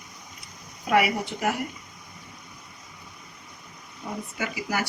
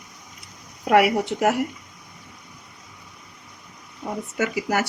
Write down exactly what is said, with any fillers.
fry हो चुका है और इस पर कितना